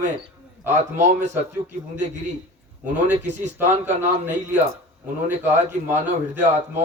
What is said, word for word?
में आत्माओं में सतयुग की बूंदें गिरी। उन्होंने किसी स्थान का नाम नहीं लिया, उन्होंने कहा कि मानव हृदय आत्माओं